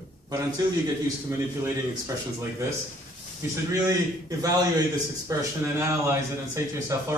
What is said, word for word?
But until you get used to manipulating expressions like this, you should really evaluate this expression and analyze it and say to yourself, all